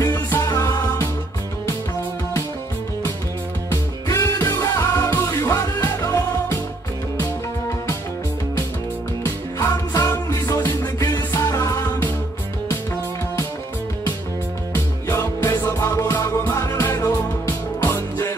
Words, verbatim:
바보라고 말을 해도